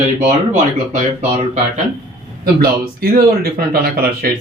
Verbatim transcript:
border, body color floral pattern, the blouse. This is a different color shades.